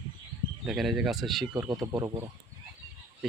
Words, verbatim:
দেখেন এই যে গাছের শিকড় কত বড় বড়।